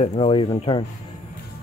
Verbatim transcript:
Didn't really even turn.